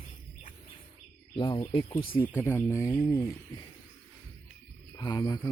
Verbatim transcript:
เราเอ็กซ์คลูซีฟขนาดไหนนี่พามาข้าง